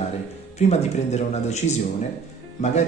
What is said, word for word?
Prima di prendere una decisione, magari